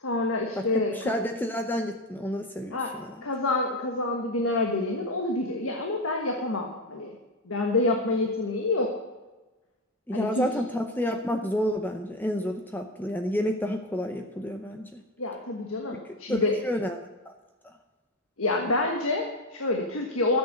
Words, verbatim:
Sonra, Bak hep işte, ka şerbetlilerden gittin. Onları A seviyorsun herhâlde. kazan kazan dibi nerede yenir? Olabilir. Ya, ama ben yapamam. Hani, bende yapma yeteneği yok. Hani, Ya, zaten çünkü tatlı yapmak zor bence. En zoru tatlı. Yani yemek daha kolay yapılıyor bence. Ya, tabii canım. Çünkü ölçü Şimdi önemli tatlıda. Ya, bence şöyle, Türkiye o